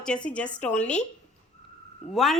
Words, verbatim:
వచ్చేసి just only one